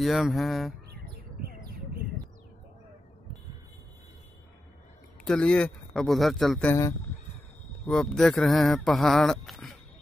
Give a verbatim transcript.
M है। चलिए अब उधर चलते हैं। वो अब देख रहे हैं पहाड़।